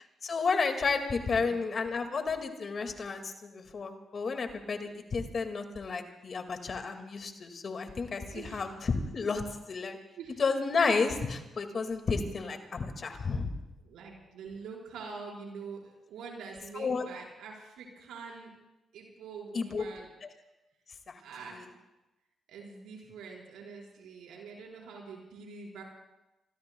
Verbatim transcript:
So when I tried preparing it, and I've ordered it in restaurants too before, but when I prepared it, it tasted nothing like the abacha I'm used to. So I think I still have lots to learn. It was nice, but it wasn't tasting like abacha. Like the local, you know, one that's made Someone by African Igbo Igbo, woman. Ah, exactly. it's different, honestly. I mean, I don't know how they did it back.